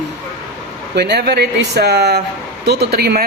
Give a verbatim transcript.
Whenever it is uh, two to three miles